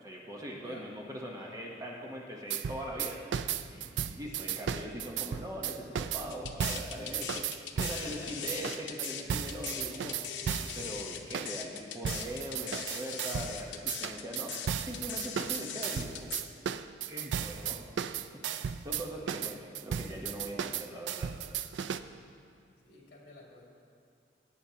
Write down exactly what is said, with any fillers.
O sea, yo puedo seguir con el mismo personaje tal como empecé toda la vida. Listo, y en cambio ellos dicen como, no, necesito pavo para gastar en esto. Que era el skin de este, que era el skin de otro. Pero, ¿qué? ¿Le da un poder, le da fuerza, le da resistencia? No, simplemente es resistencia. Qué bueno. Son cosas que, bueno, lo que ya yo no voy a hacer, la verdad.